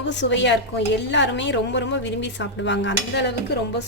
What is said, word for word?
சுவையாக இருக்கும். எல்லாருமே ரொம்ப ரொம்ப விரும்பி சாப்பிடுவாங்க. அந்த அளவுக்கு ரொம்ப